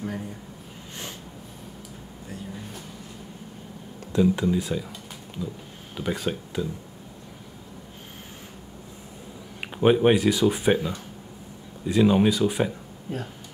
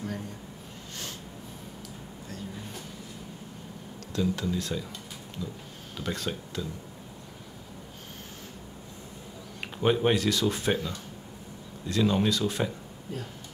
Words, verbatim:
Mania. Turn, turn this side. No, the back side. Turn. Why, why is it so fat now? Is it normally so fat? Yeah.